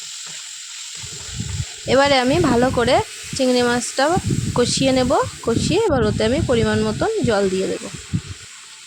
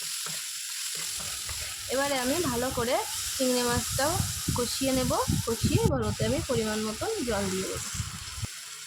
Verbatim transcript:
এবারে আমি ভালো করে চিংড়ি মাছটা কষিয়ে নেব। কষিয়ে এবার ওতে আমি পরিমাণ মতন জল দিয়ে দেব।